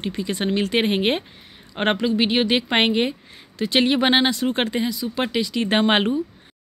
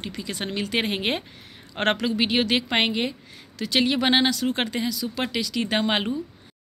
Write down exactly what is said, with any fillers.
Notification मिलते रहेंगे और आप लोग वीडियो देख पाएंगे। तो चलिए बनाना शुरू करते हैं सुपर टेस्टी दम आलू।